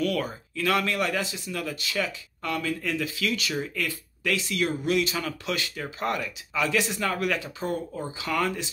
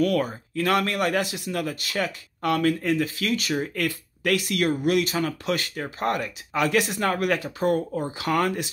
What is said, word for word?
more. You know what I mean? Like, that's just another check um, in, in the future if they see you're really trying to push their product. I guess it's not really like a pro or con. It's